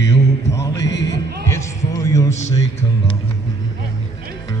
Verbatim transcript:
You, Polly, it's for your sake alone.